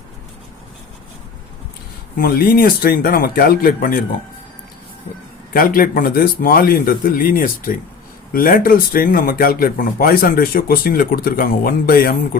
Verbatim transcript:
நம்ம linear strain தான் நம்ம கால்குலேட் பண்ணியிருக்கோம். கால்குலேட் பண்ணது small ஈன்றது linear strain. Lateral strain நம்ம கால்குலேட் பண்ணோம். பாய்சான் ரேஷியோ கொஸ்டின்ல கொடுத்துருக்காங்க ஒன் பை எம்